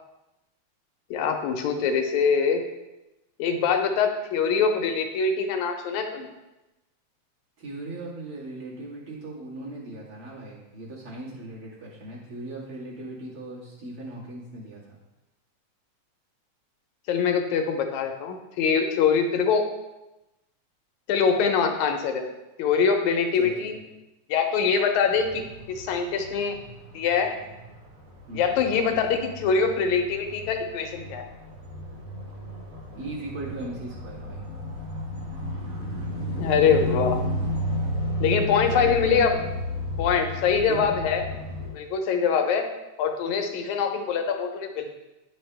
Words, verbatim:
क्या पूछूं तेरे से। एक बात बता, थ्योरी ऑफ रिलेटिविटी का नाम सुना है तूने? थ्योरी ऑफ रिलेटिविटी तो उन्होंने दिया था ना भाई, ये तो साइंस रिलेटेड क्वेश्चन है। थ्योरी ऑफ रिलेटिविटी तो स्टीफन हॉकिंग्स ने दिया था। चल मैं तेरे को बता देता हूँ थ्योरी तेरे को। चल ओपन आंसर है थ्योरी ऑफ चल रिलेटिविटी। ठीक है। या तो ये बता दे कि किस साइंटिस्ट ने दिया है, या तो ये बता दे कि थ्योरी ऑफ रिलेटिविटी का इक्वेशन क्या है। E is equal to M C square भाई। अरे वाह, लेकिन पॉइंट फाइव ही मिलेगा। पॉइंट सही जवाब है, बिल्कुल सही जवाब है। और तूने स्टीफन हॉकिंग बोला था, वो तूने